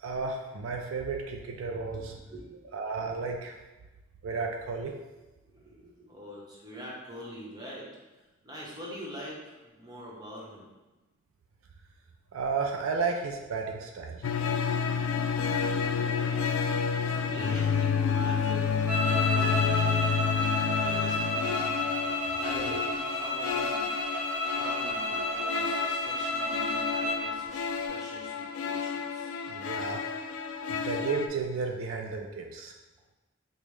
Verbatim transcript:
Uh, my favorite cricketer was uh, like Virat Kohli. Oh, it's Virat Kohli, right? Nice. What do you like more about him? Uh, I like his batting style. He can keep a match with dynasty. I love how he calm and composed, especially during matches with pressure situations. Yeah, the game changer behind the wickets.